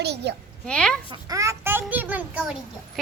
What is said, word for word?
કવડી ગયો હે? હા, તઈ દી મને કવડી ગયો.